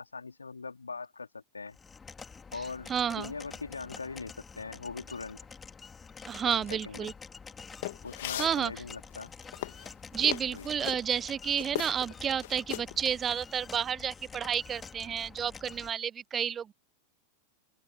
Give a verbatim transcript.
आसानी से मतलब बात कर सकते हैं और हाँ, हाँ। दुनिया भर की जानकारी ले सकते हैं, वो भी तुरंत। हाँ, बिल्कुल। उतना हाँ, हाँ। टाइम नहीं लगता। जी, बिल्कुल अ, जैसे कि है ना अब क्या होता है कि बच्चे ज़्यादातर बाहर जाके पढ़ाई करते हैं, जॉब करने वाले भी कई लोग